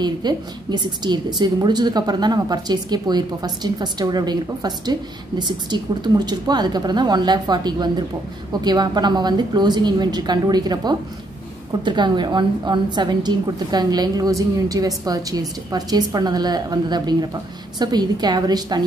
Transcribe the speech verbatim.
இருக்கு, இங்க சிக்ஸ்டி இருக்கு. ஸோ இது முடிஞ்சதுக்கு அப்புறம் தான் நம்ம பர்ச்சேஸ்க்கே போயிருப்போம். ஃபர்ஸ்ட் இன் ஃபர்ஸ்ட் அவுட் அப்படிங்கிறப்போ ஃபர்ஸ்ட் இந்த சிக்ஸ்டி கொடுத்து முடிச்சிருப்போம், அதுக்கப்புறம் தான் ஒன் லேக் ஃபார்ட்டிக்கு வந்திருப்போம். ஓகேவா? அப்போ நம்ம வந்து க்ளோசிங் இன்வென்ட்ரி கண்டுபிடிக்கிறப்போ கொடுத்துருக்காங்க one one seventeen கொடுத்துருக்காங்களே closing inventory வெஸ் பர்ச்சேஸ்டு பர்ச்சேஸ் பண்ணதில் வந்தது அப்படிங்கிறப்ப. ஸோ இப்போ இதுக்கு ஆவரேஜ் தனி